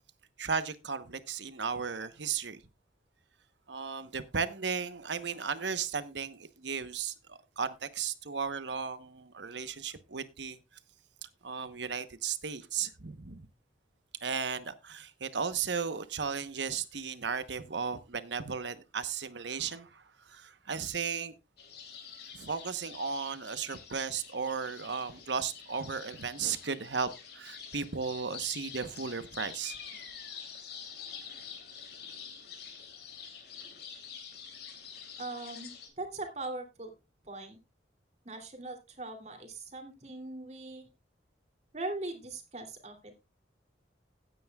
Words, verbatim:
tragic conflicts in our history. Um, depending, I mean, understanding it gives uh, context to our long relationship with the um, United States. And it also challenges the narrative of benevolent assimilation. I think focusing on uh, suppressed or um, glossed over events could help people see the fuller price. Um, that's a powerful point. National trauma is something we rarely discuss of it.